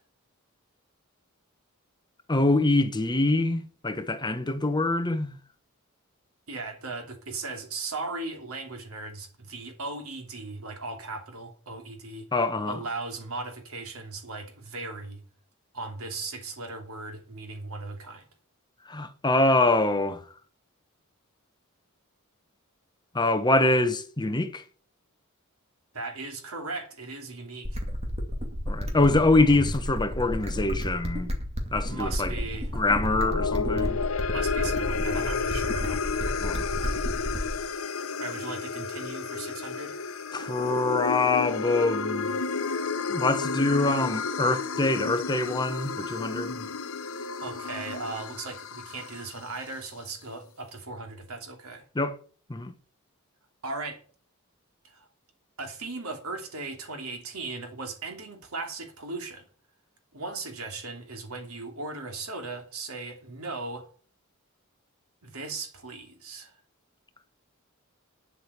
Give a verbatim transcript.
O E D, like at the end of the word. Yeah, the, the it says sorry, language nerds. The O E D, like all capital O E D, Uh-uh. allows modifications like vary on this six-letter word meaning one of a kind. Oh. Uh, what is unique? That is correct. It is unique. All right. Oh, is the O E D is some sort of like organization? That's to do with Must like be grammar or something. must be something like that. I'm not really sure though. All right, would you like to continue for six hundred? Probably. Let's do um Earth Day, the Earth Day one for two hundred. Okay, uh, looks like we can't do this one either, so let's go up to four hundred if that's okay. Yep. Mhm. All right. A theme of Earth Day twenty eighteen was ending plastic pollution. One suggestion is when you order a soda, say no, this please.